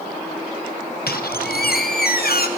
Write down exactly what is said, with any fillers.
(no speech)